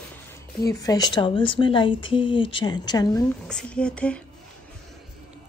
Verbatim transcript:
ये fresh towels में लाई थी, ये चैन चैनमन से लिए थे।